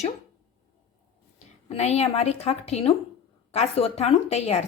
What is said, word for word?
અને અહીંયા મારી ખાખઠીનું કાચું અથાણું તૈયાર